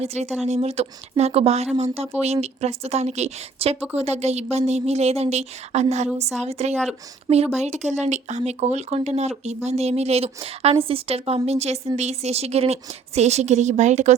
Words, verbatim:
సావిత్రి తల నిమురుతూ, నాకు భారం అంతా పోయింది, ప్రస్తుతానికి చెప్పుకోదగ్గ ఇబ్బంది ఏమీ లేదండి అన్నారు సావిత్రి గారు. మీరు బయటికి వెళ్ళండి, ఆమె కోలుకుంటున్నారు, ఇబ్బంది ఏమీ లేదు అని సిస్టర్ పంపించేసింది శేషగిరిని. శేషగిరి బయటకు